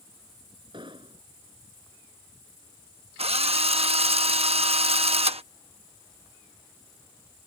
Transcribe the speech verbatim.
(no speech)